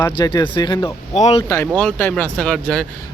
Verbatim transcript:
বাস যাইতে আছে এখানে অল টাইম অল টাইম রাস্তাঘাট যায়